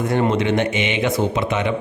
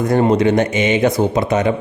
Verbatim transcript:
മുതിരുന്ന ഏക സൂപ്പർ താരം